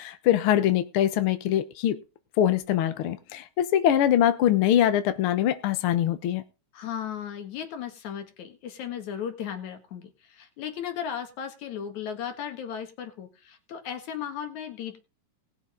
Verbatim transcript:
फिर हर दिन एक तय समय के लिए ही फ़ोन इस्तेमाल करें। इससे क्या है ना, दिमाग को नई आदत अपनाने में आसानी होती है। हाँ, ये तो मैं समझ गई। इसे मैं ज़रूर ध्यान में रखूंगी। लेकिन अगर आसपास के लोग लगातार डिवाइस पर हो, तो ऐसे माहौल में